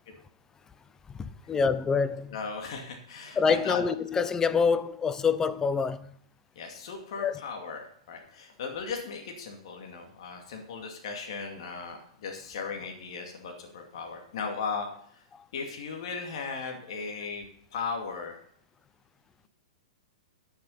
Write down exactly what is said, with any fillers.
Yeah, great. Now, Right now, we're discussing about a superpower. yeah, Yes. superpower. Right. But we'll just make it simple, you know, uh, simple discussion, uh, just sharing ideas about superpower. Now, uh, if you will have a power